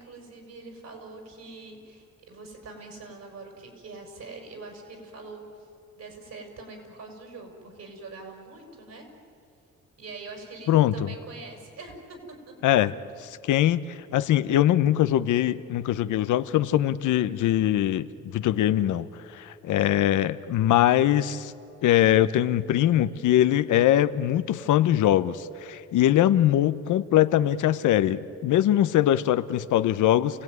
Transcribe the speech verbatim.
Inclusive, ele falou que você está mencionando agora o que, que é a série. Eu acho que ele falou dessa série também por causa do jogo, porque ele jogava muito, né? E aí eu acho que ele Pronto. também conhece. É, quem, assim, eu não- nunca joguei, nunca joguei os jogos, porque eu não sou muito de, de videogame, não. É, mas é, eu tenho um primo que ele é muito fã dos jogos e ele amou completamente a série, mesmo não sendo a história principal dos jogos.